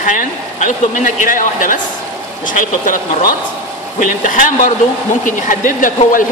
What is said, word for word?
الامتحان هيطلب منك قرايه واحده بس، مش هيطلب ثلاث مرات. في الامتحان برضو ممكن يحدد لك هو